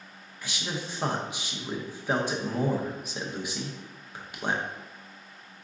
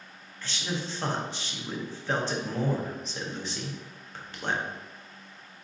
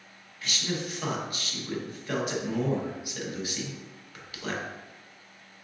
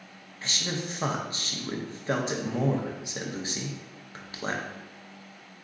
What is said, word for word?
"I should have thought she would have felt it more," said Lucy, perplexed.